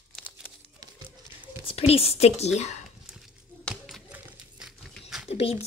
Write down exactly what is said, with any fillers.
It's pretty sticky. The beads